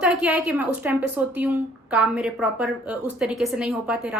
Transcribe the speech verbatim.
होता क्या है कि मैं उस टाइम पे सोती हूँ, काम मेरे प्रॉपर उस तरीके से नहीं हो पाते,